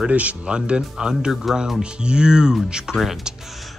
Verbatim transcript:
British London Underground, huge print.